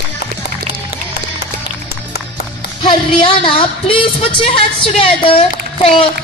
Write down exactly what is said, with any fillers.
Haryana, please put your hands together for